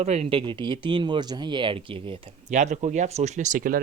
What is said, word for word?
और इंटेग्रिटी, ये तीन वर्ड जो हैं ये ऐड किए गए थे। याद रखोगे आप, सोशलिस्ट, सेक्युलर